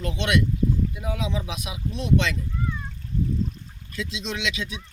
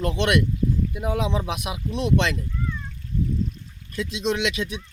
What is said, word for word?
নকৰে তেনেহ'লে আমাৰ বাচাৰ কোনো উপায় নাই। খেতি কৰিলে খেতিত